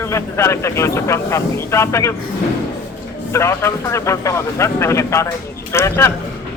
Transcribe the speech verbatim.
আরেকটা গিয়েছে কনফার্ম এটা আপনাকে দেওয়ার সঙ্গে সঙ্গে বলতে হবে স্যার, তাহলে কার্ড হয়ে গিয়েছে পেয়েছেন।